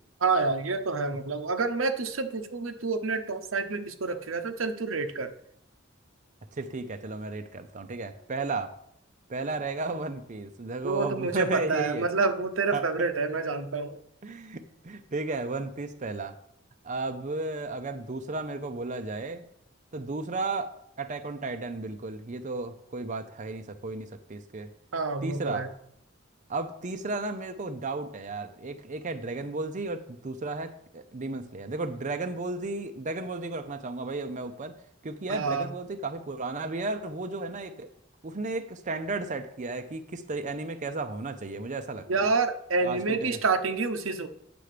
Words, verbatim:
हाँ यार, ये तो है। मतलब अगर मैं तुझसे पूछूं कि तू अपने टॉप फाइव में किसको रखेगा, तो चल तू रेट कर। अच्छा ठीक है, चलो मैं रेट करता हूँ। ठीक है, पहला पहला रहेगा वन पीस, देखो। वो तो मुझे पता यही है, है। मतलब वो तेरा फेवरेट है, मैं जानता हूँ। ठीक है, वन पीस पहला। अब अगर दूसरा मेरे को बोला जाए, तो दूसरा अटैक ऑन टाइटन, बिल्कुल, ये तो कोई बात है ही नहीं, सब हो ही नहीं सकती इसके। हाँ वो तो तीसरा, है। अब तीसरा ना मेरे को डाउट है यार, एक एक है ड्रैगन बॉल जी, और दूसरा है डीमन स्लेयर। देखो ड्रैगन बॉल जी, ड्रैगन बॉल जी को रखना चाहूंगा भाई मैं ऊपर, क्योंकि यार ड्रैगन बॉल हाँ जी काफी पुराना भी है, और वो जो है ना, एक उसने एक स्टैंडर्ड सेट किया है कि किस तरह एनीमे कैसा होना चाहिए, मुझे ऐसा लगता है यार, आज एनिमे के की टाइम। स्टार्टिंग ही उसी से